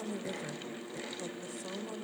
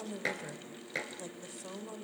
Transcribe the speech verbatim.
on the river, like the foam on